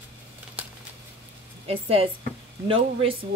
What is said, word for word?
It says, no risk